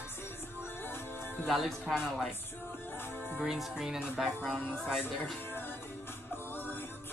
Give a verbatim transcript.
That looks kind of like green screen in the background on the side there.